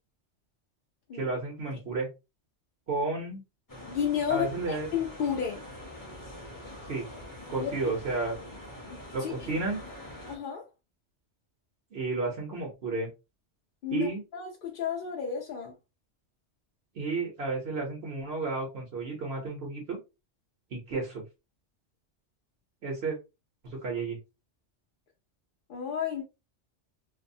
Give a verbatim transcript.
que lo hacen como en puré, con, Guineo a veces le dan- en puré. sí, cocido, o sea, lo Sí, cocinan ajá. y lo hacen como puré. No, Y, no he escuchado sobre eso. y a veces le hacen como un ahogado con cebolla y tomate un poquito y queso. Ese es su cayeye. Ay,